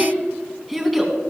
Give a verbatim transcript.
Here we go.